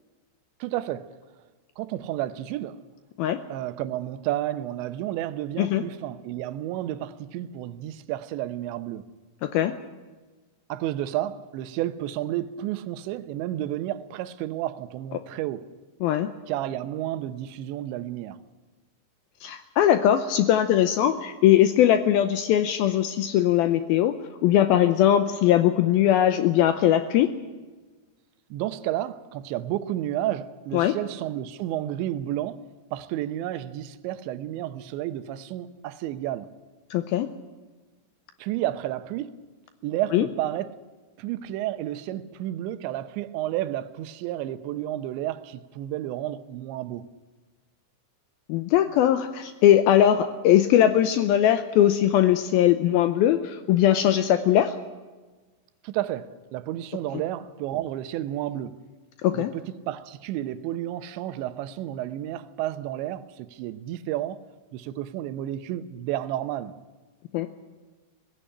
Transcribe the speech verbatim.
Tout à fait. Quand on prend de l'altitude, Ouais. heu, comme en montagne ou en avion, l'air devient Mmh plus mh. fin. Il y a moins de particules pour disperser la lumière bleue. OK. À cause de ça, le ciel peut sembler plus foncé et même devenir presque noir quand on monte très haut, Ouais. car il y a moins de diffusion de la lumière. Ah d'accord, super intéressant. Et est-ce que la couleur du ciel change aussi selon la météo? Ou bien par exemple s'il y a beaucoup de nuages ou bien après la pluie? Dans ce cas-là, quand il y a beaucoup de nuages, le Ouais. ciel semble souvent gris ou blanc parce que les nuages dispersent la lumière du soleil de façon assez égale. OK. Puis, après la pluie, l'air peut Oui. paraître plus clair et le ciel plus bleu car la pluie enlève la poussière et les polluants de l'air qui pouvaient le rendre moins beau. D'accord. Et alors, est-ce que la pollution dans l'air peut aussi rendre le ciel moins bleu ou bien changer sa couleur? Tout à fait. La pollution dans OK. l'air peut rendre le ciel moins bleu. Les OK. petites particules et les polluants changent la façon dont la lumière passe dans l'air, ce qui est différent de ce que font les molécules d'air normal. OK.